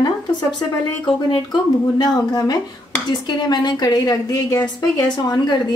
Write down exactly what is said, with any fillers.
ना। तो सबसे पहले कोकोनट को भूनना होगा हमें, जिसके लिए मैंने कढ़ाई रख दी है गैस पे, गैस ऑन कर दी।